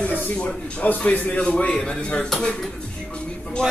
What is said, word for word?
To see what I was facing the other way, and I just heard click. What?